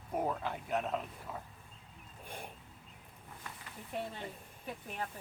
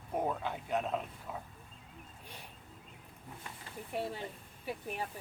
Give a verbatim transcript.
before I got out of the car. He came and picked me up